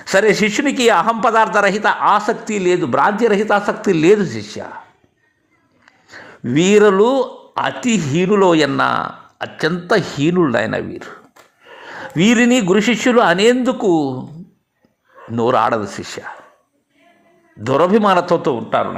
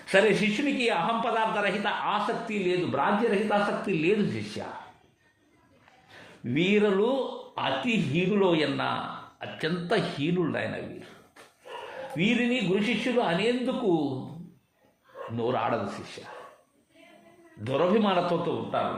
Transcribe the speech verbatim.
సరే, శిష్యునికి అహం పదార్థరహిత ఆసక్తి లేదు, భ్రాంతిరహిత ఆసక్తి లేదు శిష్య. వీరులు అతి హీనులోయన్న అత్యంత హీనులు ఆయన వీరు. వీరిని గురు శిష్యులు అనేందుకు నోరాడదు శిష్య. దురభిమానతో ఉంటారు.